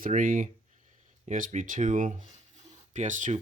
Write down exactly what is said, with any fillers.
three, U S B two, P S two